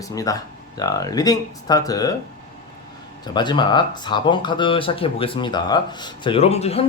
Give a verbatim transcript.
있습니다. 자, 리딩 스타트. 자, 마지막 사 번 카드 시작해 보겠습니다. 자, 여러분들 현